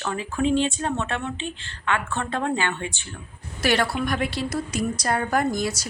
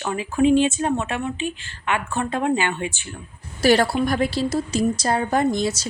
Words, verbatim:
অনেকক্ষণই নিয়েছিলাম, মোটামুটি আধ ঘন্টা বার নেওয়া হয়েছিল। তো এরকমভাবে কিন্তু তিন চারবার নিয়েছিল